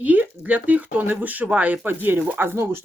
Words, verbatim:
І для тих, хто не вишиває по дереву, а знову ж